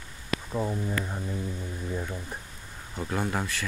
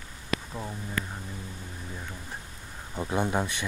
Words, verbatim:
Koło mnie żadnej innej zwierząt. Oglądam się